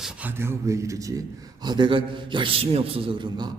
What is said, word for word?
아, 내가 왜 이러지? 아, 내가 열심히 없어서 그런가?